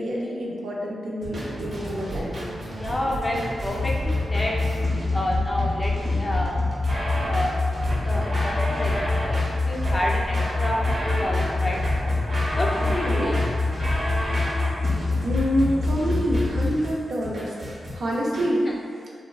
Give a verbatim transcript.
Really important thing you do in your life. Yeah, well, perfectly said. Uh, now let me. Uh, uh, uh, uh, you had an extra hundred dollars, right? What would you do? Mm, for me, hundred dollars. Honestly,